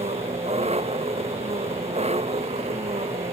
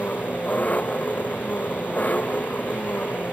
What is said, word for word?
(no speech)